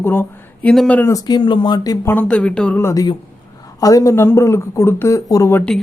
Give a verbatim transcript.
இருக்கிறோம். இந்த மாதிரியான ஸ்கீமில் மாட்டி பணத்தை விட்டவர்கள் அதிகம். அதே மாதிரி நண்பர்களுக்கு கொடுத்து ஒரு வட்டிக்கு